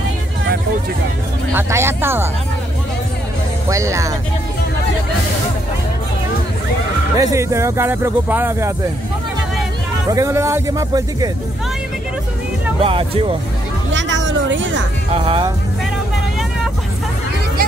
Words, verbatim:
Hasta allá estaba. Pues la... Eh, sí, te veo cara preocupada, fíjate. ¿Por qué no le das a alguien más por el ticket? No, yo me quiero subir. Va, chivo. Y anda dolorida. Ajá. Pero, pero ya me va a pasar.